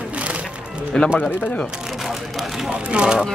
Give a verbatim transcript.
¿Y la margarita llegó? No.